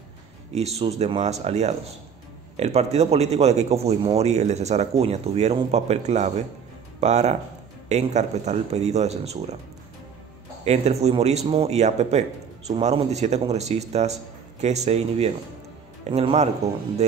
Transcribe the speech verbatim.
y sus demás aliados. El partido político de Keiko Fujimori y el de César Acuña tuvieron un papel clave para encarpetar el pedido de censura. Entre el Fujimorismo y A P P sumaron veintisiete congresistas que se inhibieron. En el marco de